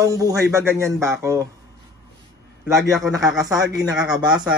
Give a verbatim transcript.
Ang buhay ba ganyan ba ako? Lagi ako nakakasagi, nakakabasa